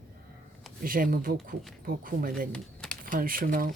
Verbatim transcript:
J'aime beaucoup, beaucoup, madame. Franchement,